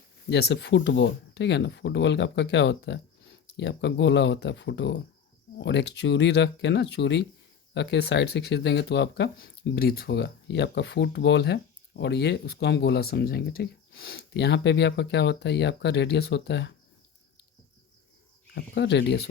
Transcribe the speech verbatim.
जैसे फुटबॉल, ठीक है ना, फुटबॉल का आपका क्या होता है, ये आपका गोला होता है फुटबॉल, और एक चूड़ी रख के ना, चूड़ी रख के साइड से खींच देंगे तो आपका ब्रीथ होगा। ये आपका फुटबॉल है और ये उसको हम गोला समझेंगे, ठीक है। तो यहाँ पे भी आपका क्या होता है, ये आपका रेडियस होता है, आपका रेडियस